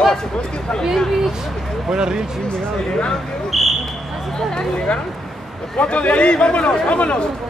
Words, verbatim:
Bien, Rich. Buena, Rich. ¿Llegaron? ¿Llegaron? Los cuatro de ahí, vámonos, vámonos.